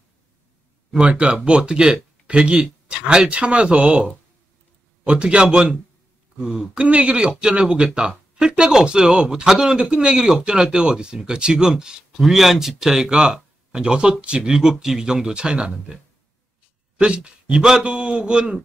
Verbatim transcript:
그러니까 뭐 어떻게 백이 잘 참아서 어떻게 한번 그 끝내기로 역전을 해보겠다 할 데가 없어요. 뭐 다 도는데 끝내기로 역전할 데가 어디 있습니까? 지금 불리한 집 차이가 한 여섯 집, 일곱 집 이 정도 차이 나는데. 그래서 이바둑은